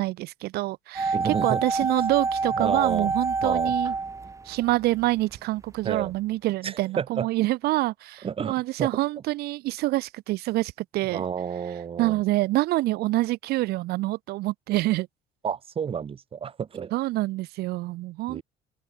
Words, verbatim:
ないですけど、結構私の同期とかはもう本当に暇で毎日韓国ドラマ見てるみたいな子もいれば、もう私は本当に忙しくて忙しくて、なので、なのに同じ給料なのと思って。あ、そうなんですか。そうなんですよ。もう本